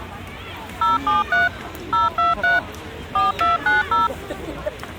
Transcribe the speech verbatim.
(no speech)